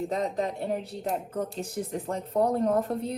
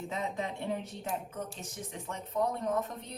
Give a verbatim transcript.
That that energy, that gook, it's just, it's like falling off of you.